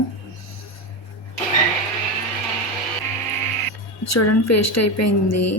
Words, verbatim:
చూడండి పేస్ట్ అయిపోయింది.